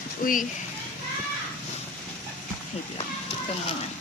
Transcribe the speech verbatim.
Uy. Wait lang. Ito muna.